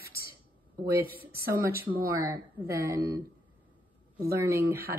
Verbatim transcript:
with so much more than learning how to